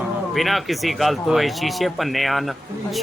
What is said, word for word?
ਬਿਨਾਂ ਕਿਸੇ ਗੱਲ ਤੋਂ ਇਹ ਸ਼ੀਸ਼ੇ ਭੰਨੇ ਹਨ।